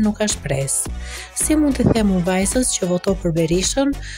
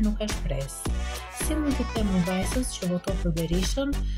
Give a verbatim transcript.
nuk ka shpresë. Si mund t'i them unë vajzës që votoi për Berishën,